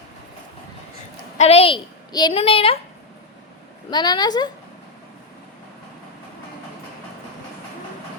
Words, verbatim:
అరే ఎన్నున్నాయిరా బనానాస్?